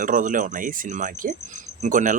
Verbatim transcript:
నెల రోజులే ఉన్నాయి సినిమాకి, ఇంకో నెల